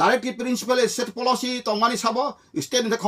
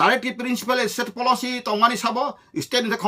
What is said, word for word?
Directly principal set policy tongmani sabo state